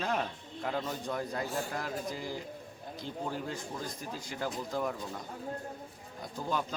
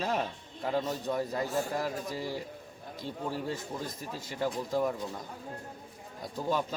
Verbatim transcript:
না, কারণ ওই জয় জায়গাটার যে কি পরিবেশ পরিস্থিতি সেটা বলতে পারবো না। তবু আপনার